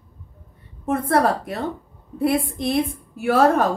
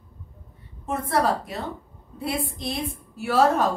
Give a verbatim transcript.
पुढचं वाक्य, this is your house